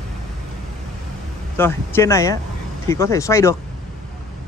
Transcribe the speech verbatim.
Rồi trên này á thì có thể xoay được.